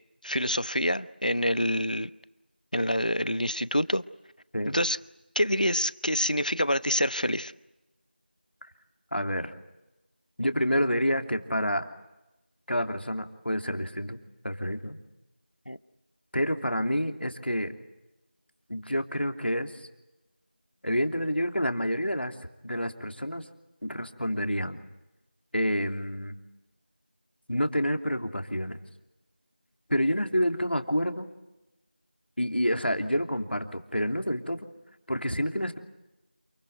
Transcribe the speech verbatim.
filosofía en el, en la, el instituto. Sí. Entonces, ¿qué dirías que significa para ti ser feliz? A ver, yo primero diría que para cada persona puede ser distinto, ser feliz, ¿no? Pero para mí es que yo creo que es, evidentemente yo creo que la mayoría de las, de las personas responderían eh, no tener preocupaciones. Pero yo no estoy del todo de acuerdo, y, y o sea, yo lo comparto, pero no del todo, porque si no tienes